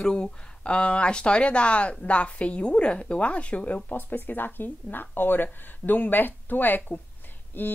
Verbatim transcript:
livro, Uh, a história da, da feiura, eu acho, eu posso pesquisar aqui na hora, do Umberto Eco.